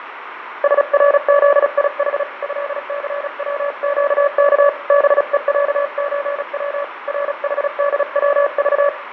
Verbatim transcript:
(no speech)